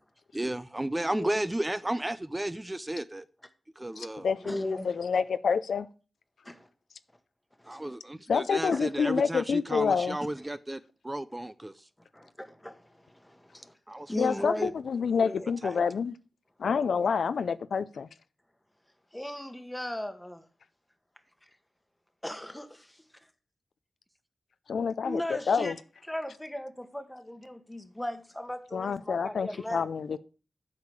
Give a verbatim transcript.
Yeah, I'm glad. I'm glad you asked. I'm actually glad you just said that because uh, that you use as a naked person. I was. I'm glad I said that every time she called her, she always got that robe on because I was. Yeah, some people just be naked people, baby. I ain't gonna lie, I'm a naked person. India. Soon as I hit the door. Trying to figure out the fuck I can deal with these blacks. I'm about to. Well, I said, I think she called me and just